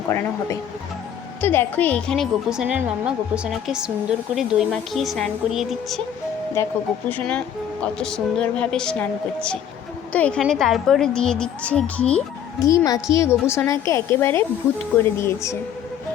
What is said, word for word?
করানো হবে। তো দেখো এইখানে গোপুসোনার মাম্মা গোপুসোনাকে সুন্দর করে দই মাখিয়ে স্নান করিয়ে দিচ্ছে। দেখো গোপুসোনা কত সুন্দরভাবে স্নান করছে। তো এখানে তারপর দিয়ে দিচ্ছে ঘি ঘি মাখিয়ে গোপুসোনাকে একেবারে ভূত করে দিয়েছে।